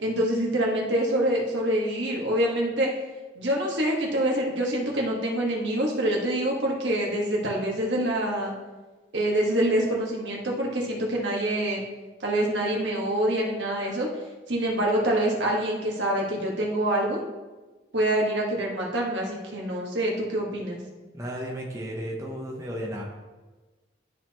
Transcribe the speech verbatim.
Entonces, literalmente es sobre, sobrevivir. Obviamente, yo no sé, yo te voy a decir, yo siento que no tengo enemigos, pero yo te digo porque desde tal vez desde la, eh, desde el desconocimiento, porque siento que nadie, tal vez nadie me odia ni nada de eso. Sin embargo, tal vez alguien que sabe que yo tengo algo pueda venir a querer matarme, así que no sé, ¿tú qué opinas? Nadie me quiere, todos me odian. Ah,